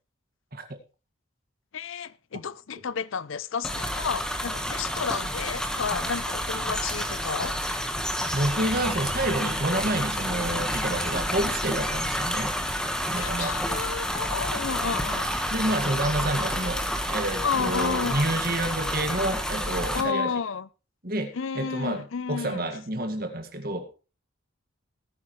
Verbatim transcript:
えー、え、どこで食べたんですか？それとも、なんかレストランでか、なんかお友達とか。僕なんてタイでコロナ前にその、いただいたホームステイだったんですよね。たまたま。うんうん。で、まあ、その旦那さんがその、えっと、ニュージーランド系の、えっと、イタリア人。で、うん。えっと、まあ、うん。うん。奥さんが日本人だったんですけど、